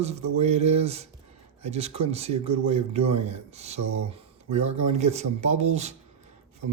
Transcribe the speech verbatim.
The way it is, I just couldn't see a good way of doing it. So we are going to get some bubbles